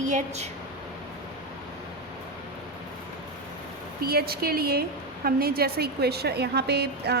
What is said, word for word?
pH pH के लिए हमने जैसे इक्वेशन यहाँ पे